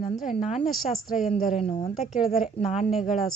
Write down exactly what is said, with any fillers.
ಅಂದರೆ ನಾಣ್ಯಶಾಸ್ತ್ರ ಎಂದರೇನು ಅಂತ ಕೇಳಿದರೆ ನಾಣ್ಯಗಳ